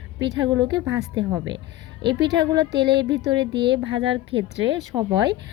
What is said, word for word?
পিঠাগুলোকে ভাজতে হবে। এই পিঠাগুলো তেলের ভিতরে দিয়ে ভাজার ক্ষেত্রে সময়